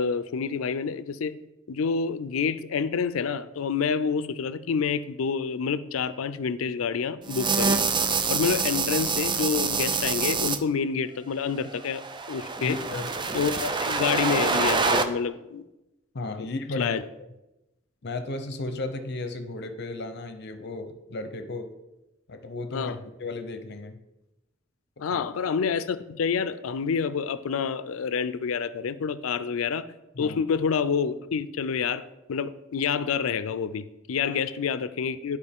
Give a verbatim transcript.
सुनी थी भाई मैंने, जैसे जो गेट्स एंट्रेंस है ना, तो मैं वो सोच रहा था कि मैं एक दो मतलब चार पांच विंटेज गाड़ियाँ बुक करूँ और मतलब एंट्रेंस से जो गेस्ट आएंगे उनको मेन गेट तक मतलब अंदर तक है उसके तो गाड़ी में लिया मतलब हाँ यही बढ़िया। चलाया। मैं तो ऐसे सोच रहा था कि ऐसे घोड़े पे लाना ये वो लड़के को, बट वो तो फिर हाँ पीछे वाले देख लेंगे। तो हाँ, फिर पर हमने ऐसा सोचा यार हम भी अब अपना रेंट वगैरह करें थोड़ा कार्स वगैरह, तो हाँ उसमें थोड़ा वो होगा कि चलो यार मतलब यादगार रहेगा वो भी कि यार गेस्ट भी याद रखेंगे कि